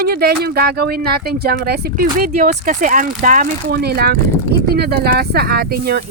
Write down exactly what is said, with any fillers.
nyo din yung gagawin natin dyang recipe videos kasi ang dami po nilang ipinadala sa atin yung